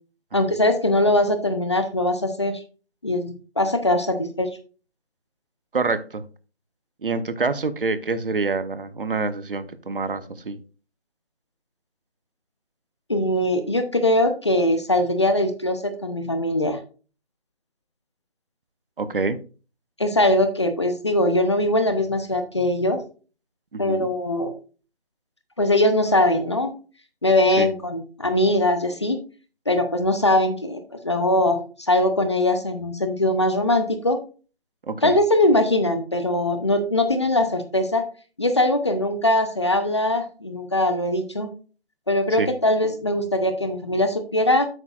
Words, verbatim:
Aunque sabes que no lo vas a terminar, lo vas a hacer y es vas a quedar satisfecho. Correcto. Y en tu caso, ¿qué qué sería la una decisión que tomaras así? Y yo creo que saldría del clóset con mi familia. Okey. Es algo que, pues, digo, yo no vivo en la misma ciudad que ellos, Ujú. pero, pues, ellos no saben, ¿no? Me ven Sí, con amigas y así, pero, pues, no saben que, pues, luego salgo con ellas en un sentido más romántico. Tal okey. vez se lo imaginan, pero no no tienen la certeza, y es algo que nunca se habla y nunca lo he dicho, pero creo que Sí, tal vez me gustaría que mi familia supiera